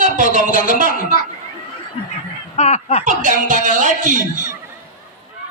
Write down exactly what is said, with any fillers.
Apa kamu megang kembang? Pegang tangan lagi.